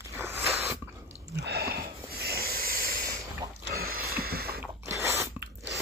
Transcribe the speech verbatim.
(no speech)